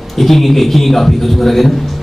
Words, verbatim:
එකින් එක එකින් එක අපි එකතු කරගෙන